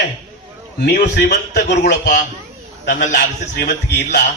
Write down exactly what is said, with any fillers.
ನೀವು ಶ್ರೀಮಂತ ಗುರುಗಳಪ್ಪ, ನನ್ನಲ್ಲಿ ಆರಿಸಿ ಶ್ರೀಮಂತಿಕೆ ಇಲ್ಲ.